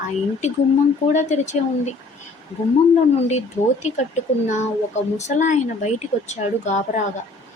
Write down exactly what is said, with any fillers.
ఆ ఇంటి గుమ్మం కూడా తెరిచే ఉంది. గుమ్మంలో నుండి ధోతి కట్టుకున్న ఒక ముసలాయన బయటికొచ్చాడు గాబరాగా.